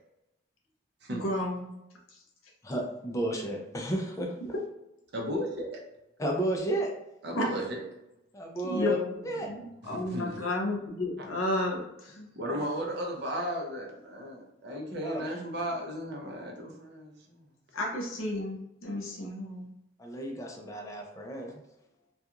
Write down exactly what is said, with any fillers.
Girl. Bullshit. A bullshit. A bullshit. A bullshit. A bullshit. Oh my god, get up. What am I? What the other vibes at, man? Ain't K Nation vibes in here, man. Your friends. I can see. Let me see. I know you got some badass friends.